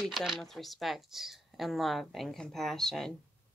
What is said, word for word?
treat them with respect and love and compassion.